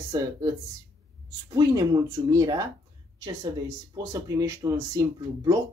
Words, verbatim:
să îți spui nemulțumirea, ce să vezi, poți să primești un simplu bloc